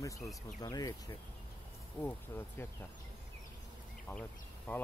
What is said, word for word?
Mislili smo da neće uopće da cvjeta, ali hvala